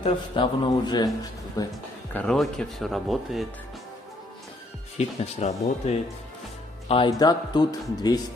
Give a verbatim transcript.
Давно уже, чтобы караоке все работает, фитнес работает. Айдат тут двести